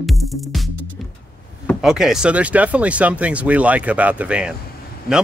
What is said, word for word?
Okay, so there's definitely some things we like about the van.